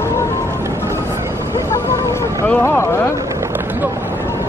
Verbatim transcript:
Aloha, eh?